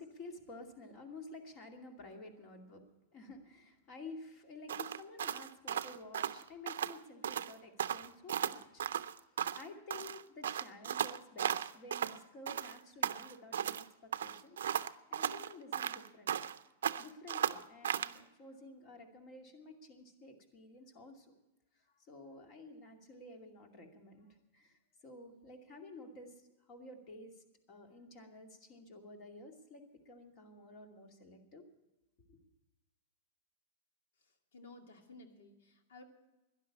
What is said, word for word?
It feels personal, almost like sharing a private notebook. I f- like if someone asks what to watch, I mention it simply without explaining so much. I think the channel works best when you discover naturally without any expectations, and everyone listens differently, differently, and forcing a recommendation might change the experience also. So I naturally I will not recommend. So, like, have you noticed how your taste uh, in channels change over the years, like becoming calmer or more selective? You know, definitely.